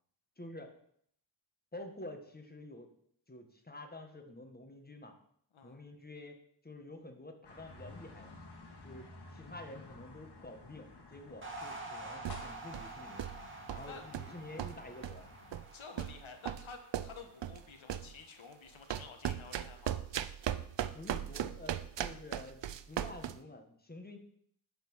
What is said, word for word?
就是包括其实有就其他当时很多农民军嘛，农啊，民军就是有很多打仗比较厉害的，就是其他人可能都保不定，结果就只能顶住李世民，然后李那世民一打一个准。这么厉害，那他他的武功比什么秦琼，比什么程咬金还要厉害吗？不是不呃，就是不算武功的行军